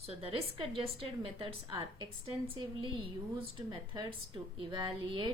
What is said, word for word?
So the risk adjusted methods are extensively used methods to evaluate